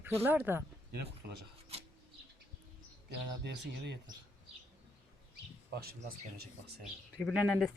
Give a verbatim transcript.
Yapıyorlar da. Yine kurtulacak. Bir ayağı değsin yere yeter. Bak şimdi nasıl gelecek bak sen. Birbirlerine de